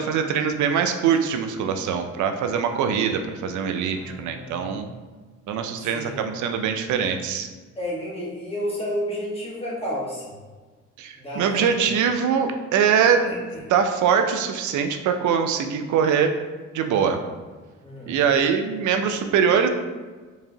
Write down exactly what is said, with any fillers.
fazer treinos bem mais curtos de musculação, para fazer uma corrida, para fazer um elíptico, né? Então, os nossos treinos acabam sendo bem diferentes. É, e, e o seu objetivo é qual, assim? Meu objetivo é estar forte o suficiente para conseguir correr de boa. E aí, membro superior,